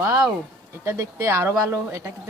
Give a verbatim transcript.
Wow, এটা দেখতে আরো ভালো। এটা কিন্তু